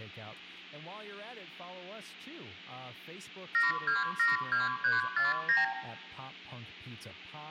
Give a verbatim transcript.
takeout. And while you're at it, follow us too. Uh, Facebook, Twitter, Instagram is all at Pop Punk Pizza. Pop